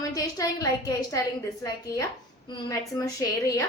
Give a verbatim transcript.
Comment ചെയ്യുക, ഇഷ്ടമായെങ്കിൽ like ചെയ്യുക, ഇഷ്ടമായെങ്കിൽ ഡിസ്ലൈക്ക് ചെയ്യുക, മാക്സിമം ഷെയർ ചെയ്യുക.